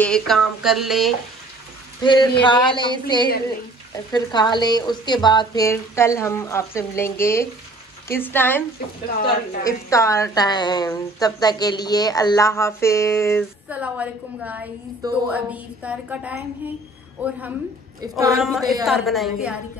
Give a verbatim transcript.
ये काम कर ले, फिर खा ले, फिर फिर खा ले। उसके बाद फिर कल हम आपसे मिलेंगे किस टाइम? इफ्तार टाइम। तब तक के लिए अल्लाह हाफिज। अस्सलाम वालेकुम गाइस। तो अभी इफ्तार का टाइम है और हम इफ्तार इफ्तार बनाएंगे।